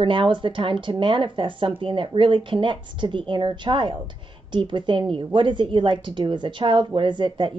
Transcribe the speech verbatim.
Now is the time to manifest something that really connects to the inner child deep within you. What is it you like to do as a child? What is it that